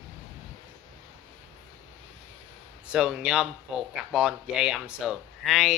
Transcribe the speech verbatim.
Sườn nhôm phụ carbon dây âm sườn hai